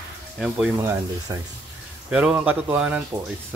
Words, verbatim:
Yan po yung mga undersize. Pero ang katotohanan po is